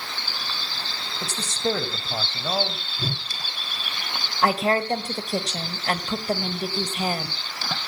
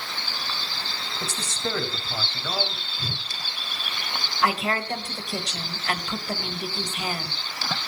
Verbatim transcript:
It's the spirit of the park, you know. I carried them to the kitchen and put them in Dicky's hand.